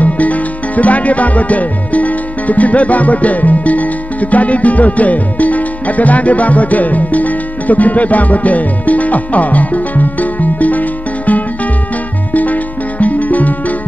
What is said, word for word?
Tukani bangote, tukipe bangote, tukani ditote, adelani bangote, tukipe bangote. Ah ah.